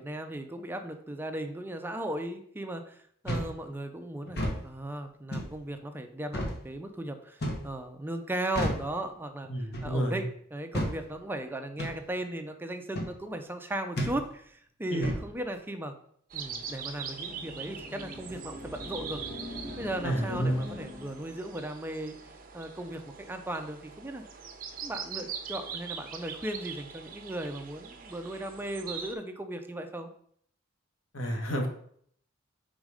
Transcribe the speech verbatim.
Anh em thì cũng bị áp lực từ gia đình cũng như là xã hội khi mà, ờ, mọi người cũng muốn là, ờ, làm công việc nó phải đem lại một cái mức thu nhập, ờ, lương cao, đó, hoặc là, Ừm, à, đúng ổn rồi. định. Đấy, công việc nó cũng phải, gọi là, nghe cái tên thì nó cái danh xưng nó cũng phải sang sang một chút. Thì Ừm. không biết là khi mà, ừm, để mà làm được những việc đấy thì chắc là công việc nó cũng phải bận rộn rồi. Bây giờ làm À, sao để mà có ừm. thể vừa nuôi dưỡng vừa đam mê, ơ, công việc một cách an toàn được thì không biết là bạn lựa chọn hay là bạn có lời khuyên gì dành cho những cái người mà muốn vừa nuôi đam mê vừa giữ được cái công việc như vậy không? À,